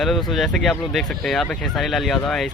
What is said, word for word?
Hello दोस्तों, जैसे कि आप लोग देख सकते हैं यहाँ पे खेसारी लाल यादव है।